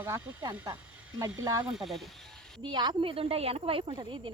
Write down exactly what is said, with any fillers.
ఆకుకి అంత మడ్డిలాగా ఉంటుంది. అది ఈ ఆకు మీద ఉండే వెనక వైపు ఉంటుంది.